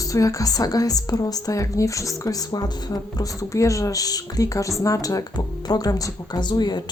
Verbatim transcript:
Po prostu jaka saga jest prosta, jak w niej wszystko jest łatwe. Po prostu bierzesz, klikasz znaczek, program ci pokazuje,